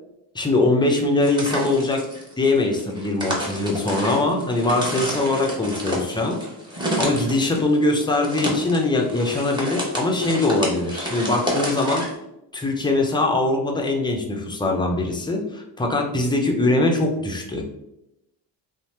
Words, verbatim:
Şimdi on beş milyar insan olacak diyemeyiz tabii yirmi otuz yıl sonra ama hani varsayımsal olarak konuşuyoruz şu an. Ama gidişat onu gösterdiği için hani yaşanabilir ama şey de olabilir. Şimdi baktığınız zaman Türkiye mesela Avrupa'da en genç nüfuslardan birisi. Fakat bizdeki üreme çok düştü.